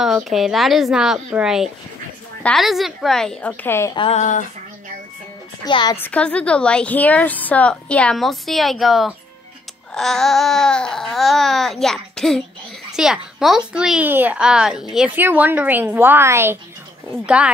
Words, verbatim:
Okay, that is not bright. That isn't bright. Okay, uh, yeah, it's because of the light here. So, yeah, mostly I go, uh, uh yeah. So, yeah, mostly, uh, if you're wondering why, guys,